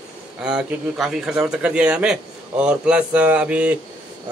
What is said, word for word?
क्योंकि काफ़ी खर्चा वर्चा कर दिया है हमें। और प्लस अभी